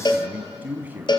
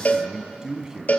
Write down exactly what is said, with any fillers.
we do here.